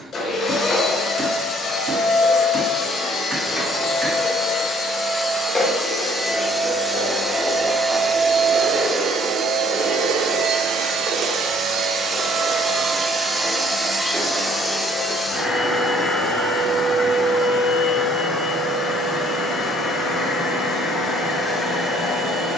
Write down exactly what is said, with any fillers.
(no speech)